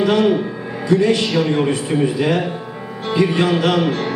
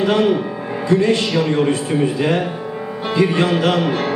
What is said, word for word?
Bir yandan güneş yanıyor üstümüzde, bir yandan